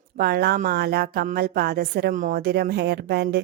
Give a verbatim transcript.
വള, മാല, കമ്മൽ, പാദസരം, മോതിരം, ഹെയർ ബാൻഡ്,